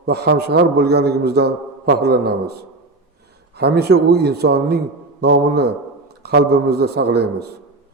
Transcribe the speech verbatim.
va hamshahar bo'lganligimizdan faxrlanamiz. Hamisha u insonning nomini qalbimizda saqlaymiz.